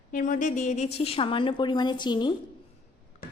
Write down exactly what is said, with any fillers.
এর মধ্যে দিয়ে দিচ্ছি সামান্য পরিমাণে চিনি।